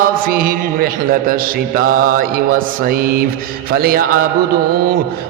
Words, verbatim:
فيهم رحلة الشتاء والصيف فليعبدوا